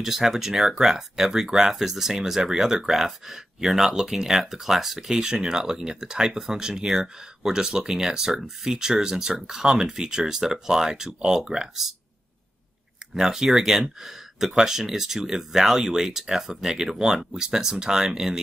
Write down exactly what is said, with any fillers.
just have a generic graph. Every graph is the same as every other graph. You're not looking at the classification, you're not looking at the type of function here. We're just looking at certain features and certain common features that apply to all graphs. Now here again, the question is to evaluate f of negative one. We spent some time in the